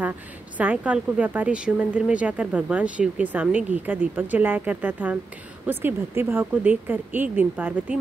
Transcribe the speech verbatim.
था। सायंकाल को व्यापारी शिव मंदिर में जाकर भगवान शिव के सामने घी का दीपक जलाया करता था। उसके भक्ति भाव को देखकर एक दिन पार्वती